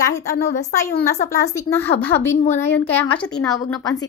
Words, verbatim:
kahit ano, basta yung nasa plastic na habhabin mo na yun, kaya nga siya tinawag na pansit